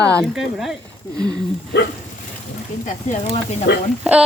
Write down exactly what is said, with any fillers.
กินใกล้บ่ได้กินแต่เสื้อก็ว่าเป็นตะบน